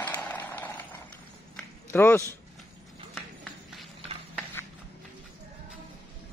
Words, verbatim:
Terus